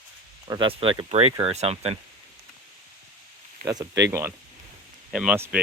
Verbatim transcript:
Or if that's for like a breaker or something. That's a big one. It must be.